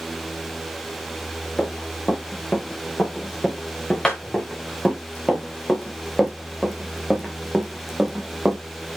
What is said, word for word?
(no speech)